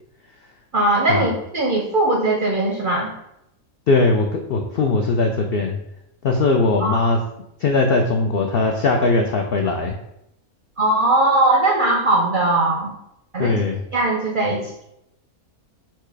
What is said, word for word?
啊，那你啊。是你父母在这边是吧？对，我跟我父母是在这边，但是我妈现在在中国，她下个月才回来。哦，那蛮好的哦，反正就是对，家人就在一起。